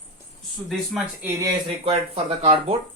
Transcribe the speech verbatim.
So this much area is required for the cardboard.